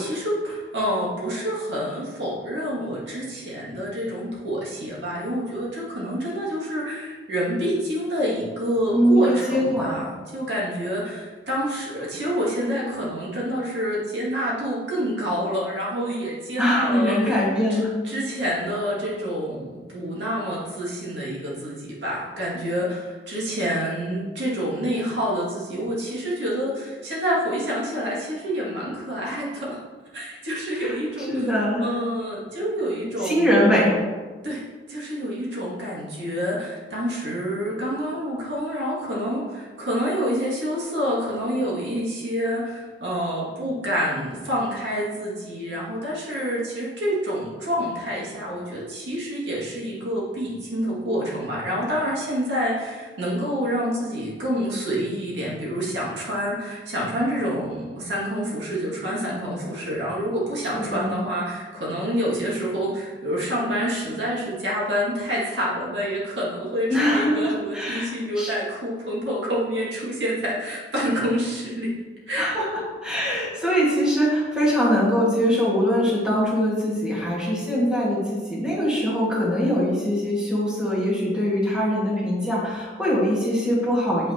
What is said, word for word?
其实，呃，不是很否认我之前的这种妥协吧，因为我觉得这可能真的就是人必经的一个嗯，一过个阶段。程吧。就感觉当时其实我现在可能真的是接纳度更高了，然后也接纳了人改变之了。之前的这种不那么自信的一个自己吧。感觉之前这种内耗的自己，我其实觉得现在回想起来其实也蛮可爱的。就是有一种是的。呃，就有一新种人味。对，就是有一种感觉，当时刚刚入坑，然后可能可能有一些羞涩，可能有一些，呃，不敢放开自己，然后但是其实这种状态下，我觉得其实也是一个必经的过程吧。然后当然现在能够让自己更随意一点，比如想穿想穿这种三坑服饰就穿三坑服饰，然后如果不想是的。穿的话，可能有些时候，比如上班实在是加班太惨了，那也可能会穿一个什么 T 恤牛仔裤，蓬头垢面出现在办公室里。所以其实非常能够接受，无论是当初的自己还是现在的自己，那个时候可能有一些些羞涩，也许对于他人的评价会有一些些不好意